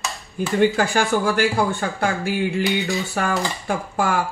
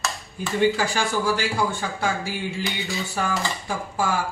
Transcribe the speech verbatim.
ही तुम्ही कशासोबतही खाऊ शकता, अगदी इडली, डोसा, उत्तप्पा